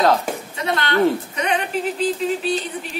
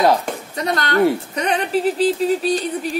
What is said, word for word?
真的吗？嗯。可是还在哔哔哔哔哔哔，一直哔哔。